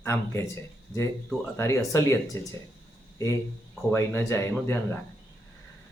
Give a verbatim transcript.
આમ કહે છે, જે તું તારી અસલિયત જે છે એ ખોવાઈ ન જાય એનું ધ્યાન રાખ.